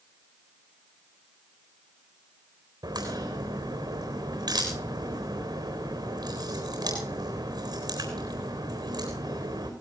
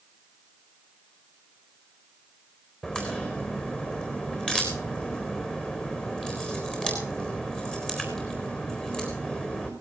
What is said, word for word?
(no speech)